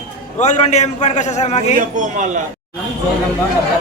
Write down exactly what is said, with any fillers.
రోజు రెండు ఏం పనికి వస్తా సార్ మాకు?